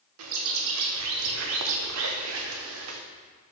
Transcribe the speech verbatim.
(no speech)